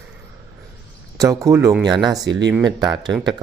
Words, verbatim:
เจ้าคู่หลวงอย่าหน้าสีริมเมตตาถึงแต่